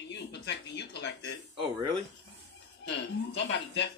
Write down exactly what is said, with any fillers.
You protecting you collected. Oh really? Huh. Somebody definitely.